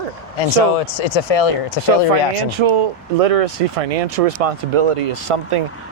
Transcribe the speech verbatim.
And so, so it's it's a failure. It's a so failure reaction. So financial literacy, financial responsibility is something